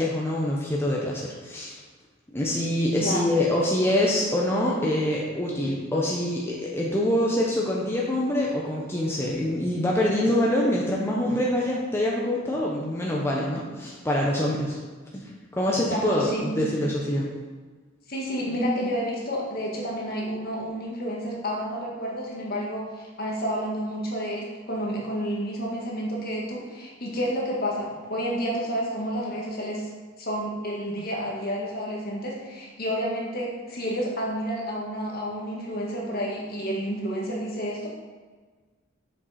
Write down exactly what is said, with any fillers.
es o no un objeto de placer. Si, si, o si es o no eh, útil, o si eh, tuvo sexo con diez hombres o con quince, y, y va perdiendo valor mientras más hombres hayas, te hayas gustado, menos vale, ¿no? Para los hombres. ¿Cómo ese tipo claro, sí. de filosofía? Sí, sí, mira que yo he visto, de hecho también hay uno, un influencer, ahora no recuerdo, sin embargo, han estado hablando mucho de él, con, lo- con el mismo pensamiento que tú. ¿Y qué es lo que pasa? Hoy en día tú sabes cómo las redes sociales son el día a día de los adolescentes y obviamente si ellos admiran a, una, a un influencer por ahí y el influencer dice esto,